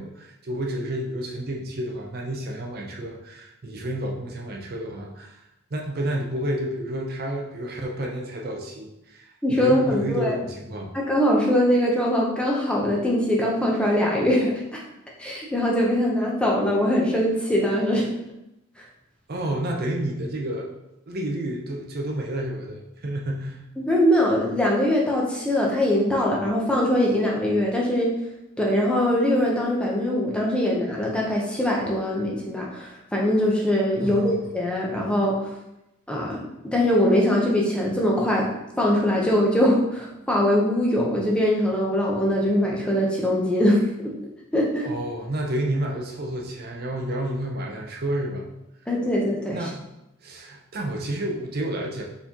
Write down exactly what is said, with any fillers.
就我指的是，比如存定期的话，那你想要买车，你说你老公想买车的话，那不，那你不会就比如说他，比如还有半年才到期，你说的你会你很对，会遇到这种情况吗？他刚好说的那个状况，刚好我的定期刚放出来俩月，然后就被他拿走了，我很生气当时。哦，那等于你的这个利率都就都没了是吧？对。不是没有，两个月到期了，他已经到了，然后放出来已经两个月，但是对，然后利润当时百分之五，当时也拿了大概七百多美金吧，反正就是有点哦，钱，然后啊、但是我没想到这笔钱这么快放出来就就化为乌有，我就变成了我老公的就是买车的启动金。哦，那等于你们俩就凑凑钱，然后然后一块买辆车是吧？嗯，对对对，是。那但我其实对我来讲，